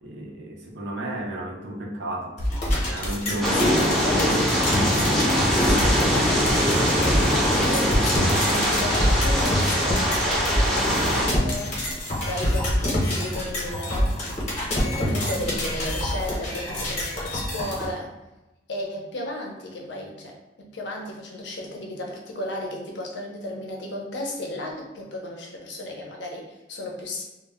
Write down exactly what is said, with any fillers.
E secondo me è veramente un peccato. Veramente un E più avanti, che poi, cioè, più avanti facendo scelte di vita particolari che ti portano in determinati contesti, e là tu puoi conoscere persone che magari sono più